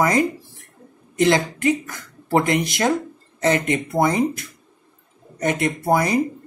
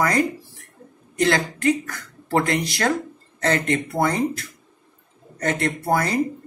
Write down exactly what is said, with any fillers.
find electric potential at a point at a point